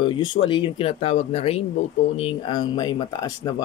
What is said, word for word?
Usually, yung tinatawag na rainbow toning ang may mataas na